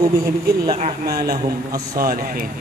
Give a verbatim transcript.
بهم إلا أعمالهم الصالحين.